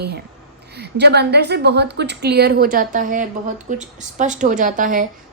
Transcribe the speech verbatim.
है। जब अंदर से बहुत कुछ क्लियर हो जाता है, बहुत कुछ स्पष्ट हो जाता है,